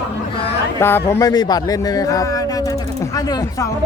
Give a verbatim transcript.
ตาผมไม่มีบัตรเล่นได้ไหมครับหนึ่งสอง